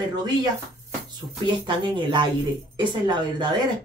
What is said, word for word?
de rodillas, sus pies están en el aire. Esa es la verdadera